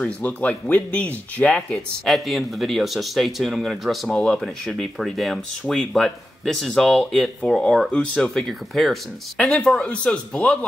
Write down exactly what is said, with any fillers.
look like with these jackets at the end of the video, so stay tuned. I'm going to dress them all up and it should be pretty damn sweet, but this is all it for our Uso figure comparisons. And then for our Usos Bloodline